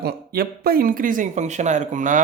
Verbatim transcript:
எப்ப இன்கிரீசிங் ஃபங்ஷனா இருக்கும்னா